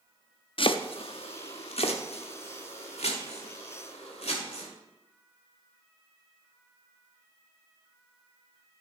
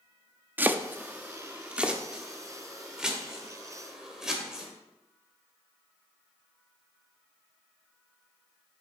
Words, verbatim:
(no speech)